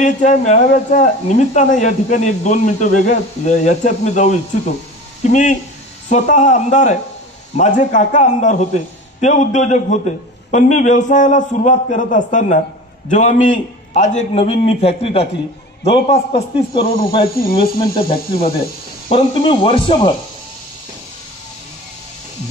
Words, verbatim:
मेळाव्याच्या निमित्तानं या ठिकाणी एक दोन मिनिटं वेगळ्या याच्यात मी जाऊ इच्छितो की मी स्वतः आमदार आहे, माझे काका आमदार होते, ते उद्योजक होते, पण मी व्यवसायाला सुरुवात करत असताना जेव्हा मी आज एक नवीन मी फॅक्टरी टाकली, जवळपास पस्तीस करोड रुपयाची इन्व्हेस्टमेंट त्या फॅक्टरीमध्ये, परंतु मी वर्षभर